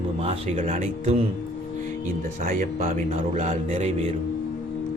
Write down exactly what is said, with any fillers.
ஆசைகள் அனைத்தும் இந்த சாயப்பாவின் அருளால் நிறைவேறும்.